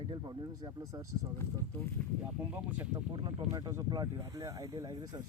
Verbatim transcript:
Ideal फाउंडेशनचे आपलं सहर्ष स्वागत करतो. आपण बघू शकता पूर्ण टोमॅटोचा प्लॉट आहे आपल्या आयडियल ॲग्री सर्च